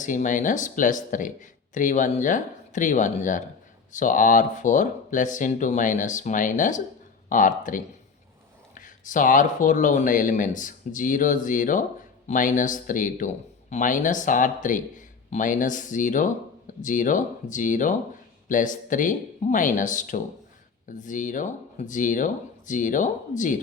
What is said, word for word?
c minus plus three. three one jar, three one jar. So r four plus into minus minus r three. So r four లో ఉన్న elements zero zero minus three two minus r three minus zero zero zero plus three minus two. zero zero zero zero.